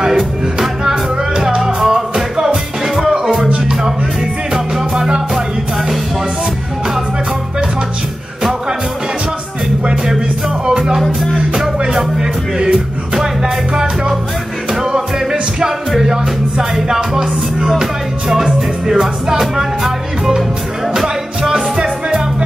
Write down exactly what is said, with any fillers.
And I heard of they go with the road, Gina. Is enough no matter fight and fuss. As me come to touch, how can you be trusted when there is no love? No way of me clean, white like a dove. No blemish can be your inside a bus. Righteousness, the Rasta man, I live up. Righteousness, me have